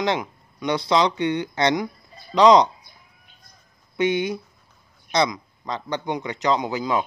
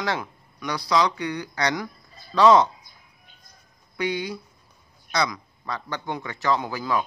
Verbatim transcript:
nâng nó số cứ n đo pi âm bạn bật vùng cửa cho một vinh một